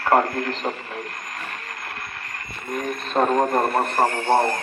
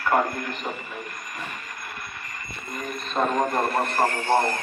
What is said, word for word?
काळजी दिसत नाही. मी सर्व धर्म समभाव